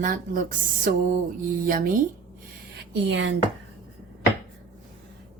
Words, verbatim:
That looks so yummy. And